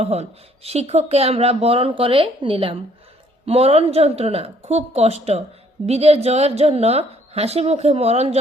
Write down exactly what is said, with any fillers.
গ্রহণ, শিক্ষককে আমরা বরণ করে নিলাম। মরণ যন্ত্রণা, খুব কষ্ট, বীরের জয়ের জন্য হাসি মুখে মরণ